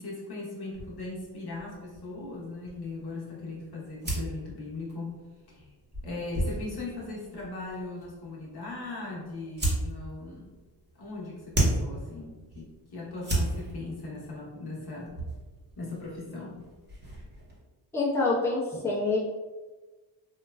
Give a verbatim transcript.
se esse conhecimento puder inspirar as pessoas, né, que nem agora você está querendo fazer complemento bíblico, é, você pensou em fazer esse trabalho nas comunidades? No, onde que você pensou, assim? Que, que atuação você pensa nessa, nessa, nessa profissão? Então, eu pensei